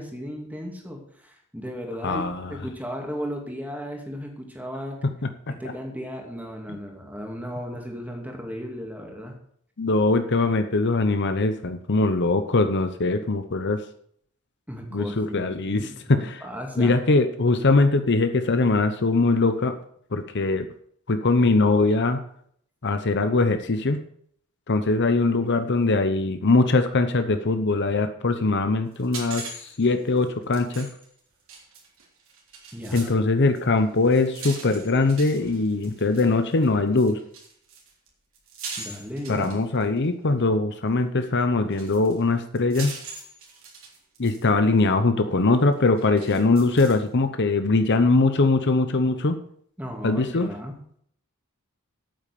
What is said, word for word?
así de intenso, de verdad, los Ah, escuchaba revolotear, se los escuchaba este cantidad, no, no, no, no, una, una situación terrible, la verdad. no, últimamente esos animales están como locos, no sé, como cosas muy Cosas surrealistas. Mira pasan. que justamente te dije que esta semana estuvo muy loca porque fui con mi novia a hacer algo de ejercicio. Entonces hay un lugar donde hay muchas canchas de fútbol, hay aproximadamente unas siete ocho canchas. Ya, Entonces el campo es súper grande y entonces de noche no hay luz. dale, ya. Paramos ahí cuando justamente estábamos viendo una estrella y estaba alineado junto con otra, pero parecían un lucero, así como que brillan mucho, mucho, mucho, mucho. ¿Has No, visto? ya.